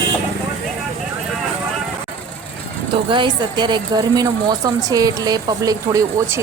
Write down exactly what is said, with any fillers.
તો ગાઈસ અત્યારે ગરમીનું મોસમ છે એટલે પબ્લિક થોડી ઓછી